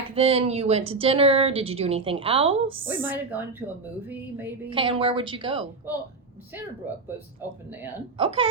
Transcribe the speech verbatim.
Back then, you went to dinner. Did you do anything else? We might have gone to a movie, maybe. Okay, and where would you go? Well, Centerbrook was open then. Okay.